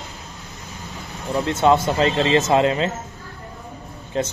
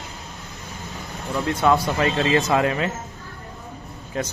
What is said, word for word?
और अभी साफ सफाई करिए सारे में।